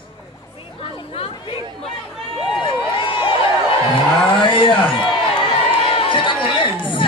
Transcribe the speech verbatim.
Ayan.